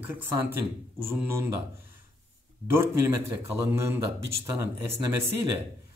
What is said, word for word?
kırk santim uzunluğunda, dört milimetre kalınlığında bir çıtanın esnemesiyle